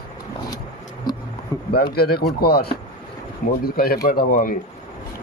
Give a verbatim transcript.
ব্যাংকে রেকর্ড কর, মোদির কাছে পাঠাবো আমি।